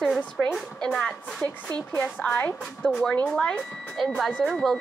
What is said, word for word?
through the spring, and at sixty P S I, the warning light and buzzer will